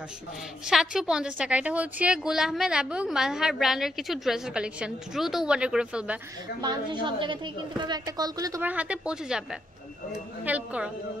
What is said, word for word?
সাতশো পঞ্চাশ টাকা। এটা হচ্ছে গুল আহমেদ এবং মালহার ব্র্যান্ডের কিছু ড্রেসের কালেকশন। দ্রুত অর্ডার করে ফেলবে, বাংলাদেশের সব জায়গা থেকে কিনতে পারবে, একটা কল করলে তোমার হাতে পৌঁছে যাবে। হেল্প করো।